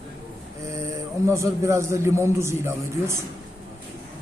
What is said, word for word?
Ee, ondan sonra biraz da limon tuzu ilave ediyoruz.